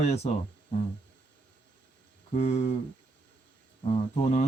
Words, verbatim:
해서 어, 그 어, 돈은